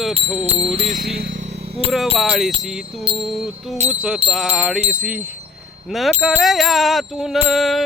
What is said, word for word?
थोडीशी पुरवाळीशी तू तूच ताडीशी न कळे यातून